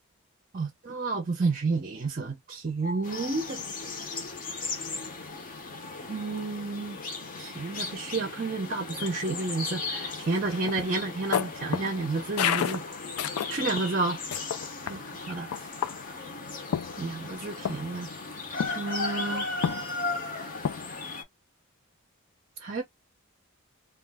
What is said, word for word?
哦，大部分是颜色，甜的，嗯，甜的不需要烹饪，大部分是一个颜色，甜的，甜的，甜的，甜的，想一下两个字，是两个字哦。好的，两个字甜的，嗯，还